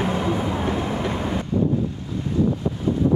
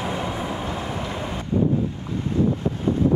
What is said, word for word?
(no speech)